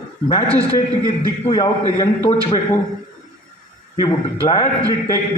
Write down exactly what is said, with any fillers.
ಮ್ಯಾಜಿಸ್ಟ್ರೇಟ್ಗೆ ದಿಕ್ಕು ಯಾವ ಹೆಂಗೆ ತೋಚಬೇಕು, he would gladly take